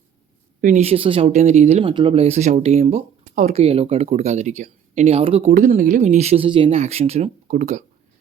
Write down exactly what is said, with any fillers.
Vinicius shout ചെയ്യുന്ന രീതിയിൽ മറ്റുള്ള പ്ലേയേഴ്സ് ഷൗട്ട് ചെയ്യുമ്പോൾ അവർക്ക് യെല്ലോ കാർഡ് കൊടുക്കാതിരിക്കുക. ഇനി അവർക്ക് കൊടുക്കുന്നുണ്ടെങ്കിൽ വിനീഷ്യസ് ചെയ്യുന്ന ആക്ഷൻസിനും കൊടുക്കുക.